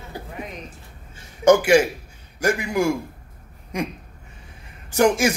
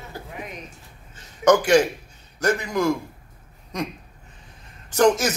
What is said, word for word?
Right. Okay, let me move. So is